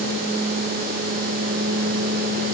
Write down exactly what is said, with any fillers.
(no speech)